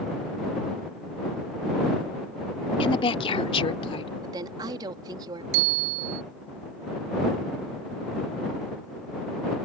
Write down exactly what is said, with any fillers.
In the backyard, she replied. Then I don't think you're...